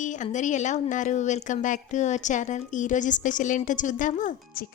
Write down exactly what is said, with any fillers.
అందరూ ఎలా ఉన్నారు? Welcome back to our channel. ఈరోజు స్పెషల్ ఏంటో చూద్దామా? చికెన్